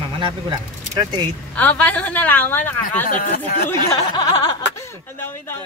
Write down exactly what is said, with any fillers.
Hanapin ko lang. thirty-eight. Ah, paano nalaman? Nakakasal si Kuya. Ang dami-dami.